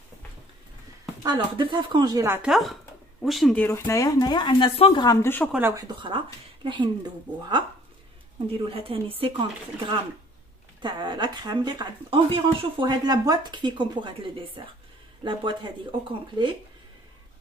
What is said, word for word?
الوغ درتها في كونجيلاتور. واش نديرو حنايا هنايا عندنا مية غرام دو شوكولا واحده اخرى رايحين نذوبوها ونديروا لها ثاني خمسين غرام تاع لا كريم اللي قاعد اونفيرون. شوفوا هاد لا بواط تكفيكم بوغ هاد لو ديسير. لا بواط هذه او كومبلي